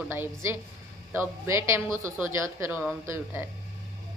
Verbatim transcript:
ढाई बजे, तो बे टाइम को सो सो जाओ फिर हम तो उठाए।